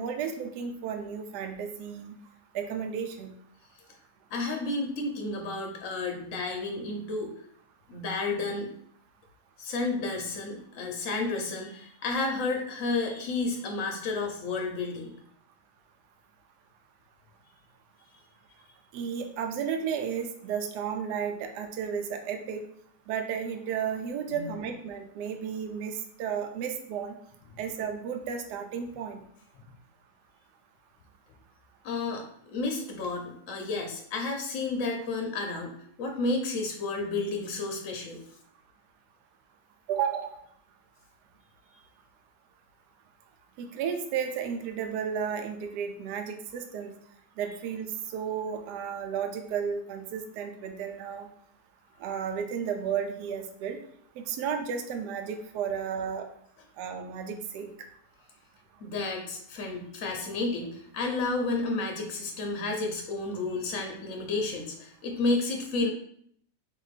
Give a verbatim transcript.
Always looking for new fantasy recommendation. I have been thinking about uh, diving into Baldon Sanderson. Uh, Sanderson. I have heard uh, he is a master of world building. He absolutely is. The Stormlight Archer is epic, but it a huge commitment. Maybe Mist uh, Mistborn is a good uh, starting point. Uh, Mistborn. Uh, yes, I have seen that one around. What makes his world building so special? He creates these incredible uh, integrate magic systems that feel so uh, logical, consistent within uh, uh, within the world he has built. It's not just a magic for a, a magic sake. That's fan- fascinating. I love when a magic system has its own rules and limitations. It makes it feel